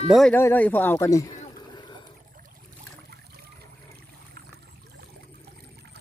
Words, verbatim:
เด้อเด้อเด้อพอเอากันนี่